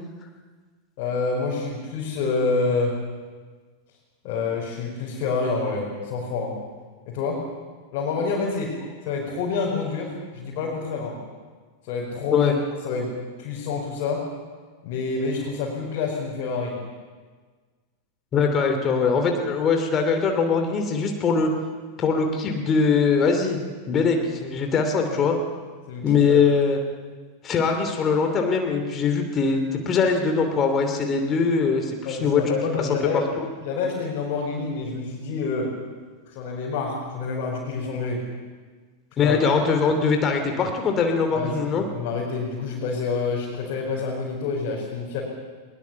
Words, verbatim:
Euh, moi, je suis plus, euh, euh, je suis plus Ferrari en vrai, sans froid, hein. Et toi? Lamborghini, en fait, c'est, ça va être trop bien à conduire. Je dis pas le contraire, hein. Ça va être trop bien, Ouais. ça va être puissant, tout ça. Mais, mais je trouve ça plus classe une Ferrari. D'accord avec toi, ouais. En fait, euh, ouais, je suis d'accord avec toi, le Lamborghini, c'est juste pour le, pour le kiff de. Vas-y, Bellec, G T A cinq, tu vois. C'est le kiff, Mais ouais. euh, Ferrari sur le long terme même, et puis j'ai vu que t'es, t'es plus à l'aise dedans pour avoir essayé les deux, euh, c'est Ouais, plus c'est une ça. voiture Mais qui moi, passe un peu j'avais, partout. j'avais acheté une Lamborghini, mais je me suis dit euh, que j'en avais marre. J'en avais marre, du coup, j'ai changé. Je Mais euh, on, te- on devait t'arrêter partout quand t'avais une Ouais, Lamborghini, c'est ça. non? On m'a arrêté. Du coup, je suis passé, euh, je préférais passer incognito et j'ai acheté une Fiat.